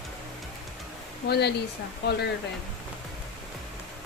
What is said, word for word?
Mona Lisa, color red.